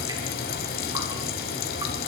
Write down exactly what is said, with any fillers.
(no speech)